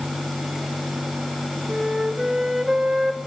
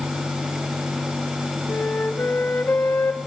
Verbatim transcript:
(no speech)